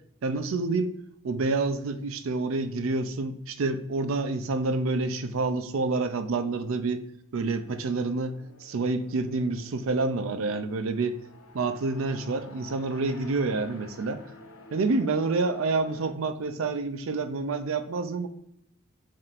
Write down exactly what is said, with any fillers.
ya nasıl diyeyim, o beyazlık, işte oraya giriyorsun, işte orada insanların böyle şifalı su olarak adlandırdığı bir, böyle paçalarını sıvayıp girdiğim bir su falan da var, yani böyle bir batıl inanç var. İnsanlar oraya giriyor yani mesela. Ya ne bileyim, ben oraya ayağımı sokmak vesaire gibi şeyler normalde yapmazdım.